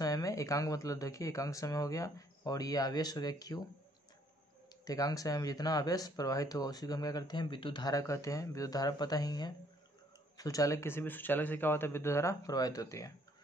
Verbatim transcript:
समय में, एकांक मतलब देखिए एकांक समय हो गया और ये आवेश हो गया क्यू। तो एकांक समय में जितना आवेश प्रवाहित होगा उसी को हम क्या करते हैं, विद्युत धारा कहते हैं। विद्युत धारा पता ही है, सुचालक किसी भी सुचालक से क्या होता है, विद्युत धारा प्रवाहित होती है।